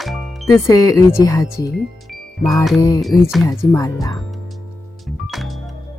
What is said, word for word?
뜻에 의지하지 말에 의지하지 말라.